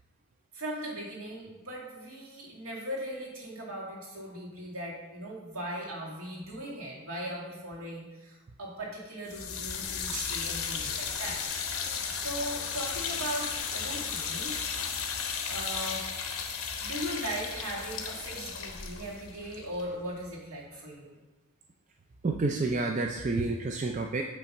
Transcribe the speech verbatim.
from the beginning, but we never really think about it so deeply that, you know, why are we doing it? Why are we following a particular routine each day and things like that? So, talking about routines, uh, do you like having a fixed routine every day, or what is it like for you? Okay, so yeah, that's really interesting topic.